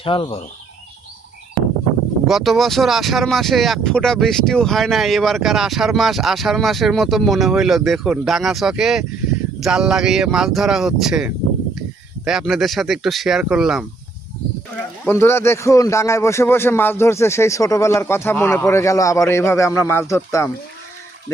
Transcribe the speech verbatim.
বিশাল বড়। গত বছর আষাঢ় মাসে এক ফোঁটা বৃষ্টিও হয় না, এবারকার আষাঢ় মাস আষাঢ় মাসের মতো মনে হইল। দেখুন ডাঙা চকে জাল লাগিয়ে মাছ ধরা হচ্ছে, তাই আপনাদের সাথে একটু শেয়ার করলাম। বন্ধুরা দেখুন ডাঙায় বসে বসে মাছ ধরছে, সেই ছোটবেলার কথা মনে পড়ে গেল। আবার এইভাবে আমরা মাছ ধরতাম।